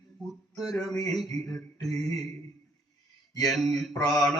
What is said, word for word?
ഉത്തരമേകിടട്ടെ N Prana